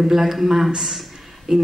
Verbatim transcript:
black mass in